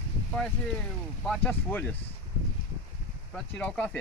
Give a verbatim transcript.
faz, bate as folhas para tirar o café.